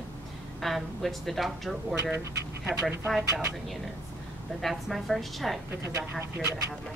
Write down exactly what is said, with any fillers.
um, which the doctor ordered heparin five thousand units. But that's my first check because I have here that I have my